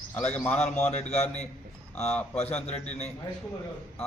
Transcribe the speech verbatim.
అలాగే మానాల మోహన్ రెడ్డి గారిని, ప్రశాంత్ రెడ్డిని,